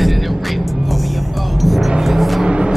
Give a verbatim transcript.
Did it rape? Homie, your phone.